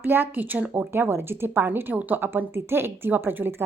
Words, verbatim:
आपल्या किचन ओट्यावर जिथे पाणी ठेवतो आपण तिथे एक दिवा प्रज्वलित